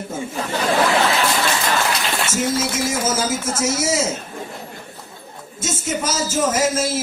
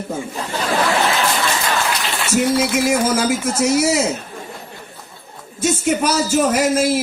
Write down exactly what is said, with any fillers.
छीनने के लिए होना भी तो चाहिए। जिसके पास जो है नहीं